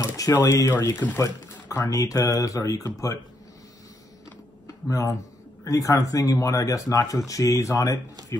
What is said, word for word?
know, chili, or you can put carnitas, or you can put, you know, any kind of thing you want, I guess, nacho cheese on it. If you